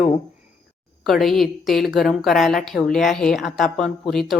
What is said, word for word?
कढईत तेल गरम करायला ठेवले आहे. आता आपण पुरी तळून